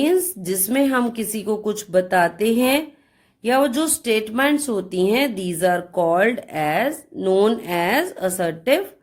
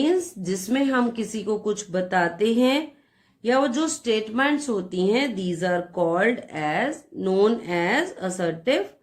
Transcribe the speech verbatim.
means जिसमें हम किसी को कुछ बताते हैं या वो जो स्टेटमेंट्स होती हैं, these are called as known as assertive